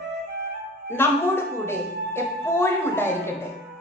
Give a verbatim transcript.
നമ്മോട് കൂടെ എപ്പോഴും ഉണ്ടായിരിക്കട്ടെ.